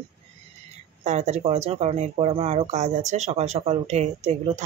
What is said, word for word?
তাড়াতাড়ি করার জন্য, কারণ এরপর আমার আরও কাজ আছে। সকাল সকাল উঠে তো এগুলো